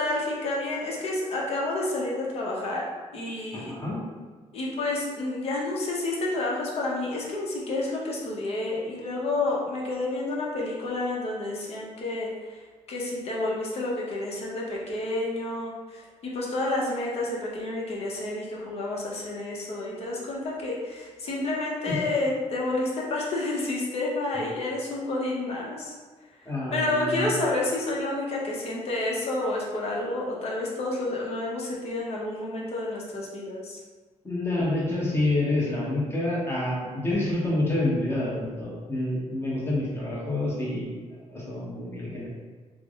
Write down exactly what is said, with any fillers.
tal, finca? Bien, es que es- acabo de salir de trabajar y, Ajá. y pues mm, ya no sé si este trabajo es para mí, es que ni siquiera es lo que estudié y luego me quedé viendo una película en donde decían que, que si te volviste lo que querías ser de pequeño y pues todas las metas de pequeño que querías ser y que jugabas a hacer eso y te das cuenta que simplemente te volviste parte del sistema y eres un godín más. Pero quiero Ah, saber si soy la única que siente eso o es por algo, o tal vez todos lo, lo hemos sentido en algún momento de nuestras vidas. no, de hecho sí eres la única. Ah, yo disfruto mucho de mi vida de adulto. Mm, me gustan mis trabajos y me la paso muy bien.